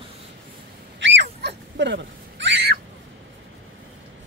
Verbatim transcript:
बराबर